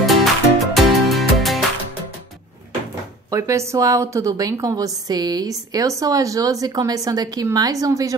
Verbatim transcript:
Oi pessoal, tudo bem com vocês? Eu sou a Josi, começando aqui mais um vídeo